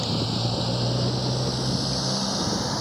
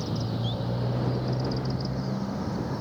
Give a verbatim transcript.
(no speech)